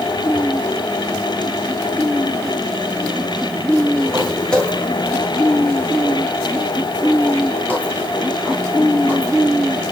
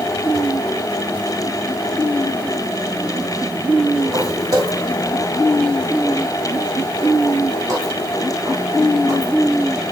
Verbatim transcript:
(no speech)